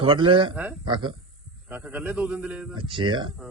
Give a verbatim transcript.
ਫੜ ਲਿਆ ਕੱਖ ਕੱਖ ਕੱਲੇ ਦੋ ਦਿਨ ਦੇ ਲਏ ਅੱਛਾ